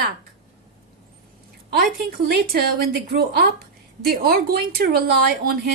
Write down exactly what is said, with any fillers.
back. I think later when they grow up, they are going to rely on him